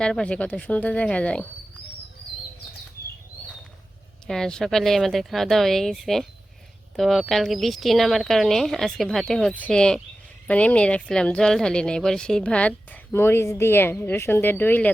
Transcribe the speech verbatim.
চারপাশে কত সুন্দর দেখা যায়। আর সকালে আমাদের খাওয়া দাওয়া হয়ে গেছে। তো কালকে বৃষ্টি নামার কারণে আজকে ভাতে হচ্ছে মানে এমনি রাখছিলাম, জল ঢালি নাই, পরে সেই ভাত মরিচ দিয়ে রসুন দিয়ে ডইলে